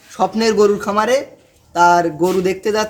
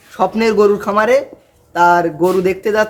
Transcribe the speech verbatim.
স্বপ্নের গরুর খামারে তার গরু দেখতে যাচ্ছে।